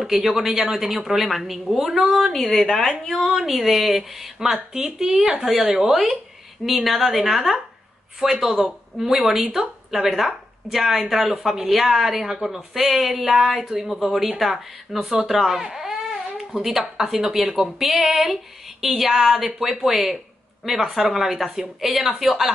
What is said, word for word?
porque yo con ella no he tenido problemas ninguno, ni de daño, ni de mastitis hasta el día de hoy, ni nada de nada. Fue todo muy bonito, la verdad. Ya entraron los familiares a conocerla, estuvimos dos horitas nosotras juntitas haciendo piel con piel y ya después pues me pasaron a la habitación. Ella nació a las